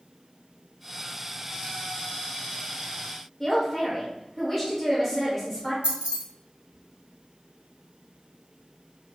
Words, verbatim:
The old fairy, who wished to do him a service in spite...